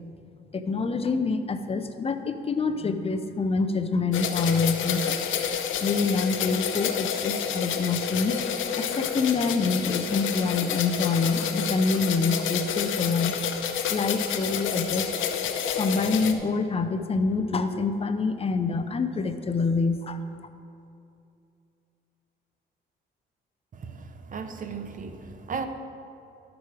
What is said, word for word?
Technology may assist, but it cannot replace human judgment or thinking. We learn to coexist with machines, accepting their limitations while enjoying the convenience they still provide. Life slowly adjusts, combining old habits and new tools in funny and uh, unpredictable ways. Absolutely. I